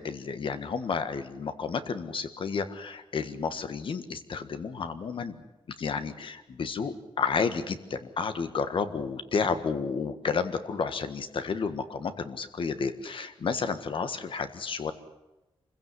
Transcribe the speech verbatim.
ال يعني هم المقامات الموسيقية المصريين استخدموها عمومًا يعني بذوق عالي جدًا، وقعدوا يجرّبوا وتعبوا والكلام ده كلّه عشان يستغلّوا المقامات الموسيقية ديّة. مثلًا في العصر الحديث شوية